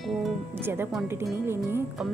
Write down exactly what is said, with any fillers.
आपको ज़्यादा क्वांटिटी नहीं लेनी है, कम